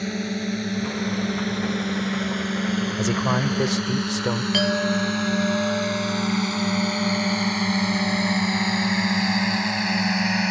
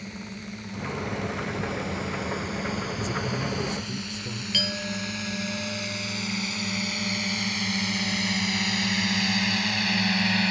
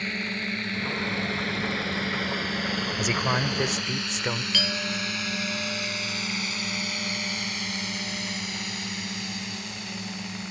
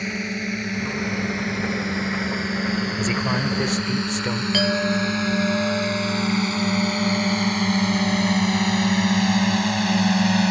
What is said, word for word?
As he climbed this steep stone